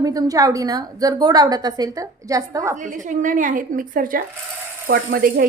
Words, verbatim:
तुम्ही तुमच्या आवडीनं जर गोड आवडत असेल तर जास्त वापरलेले शेंगदाणे आहेत मिक्सरच्या पॉटमध्ये घ्यायचे.